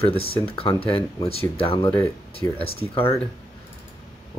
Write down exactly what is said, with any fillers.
for the synth content once you've downloaded it to your S D card.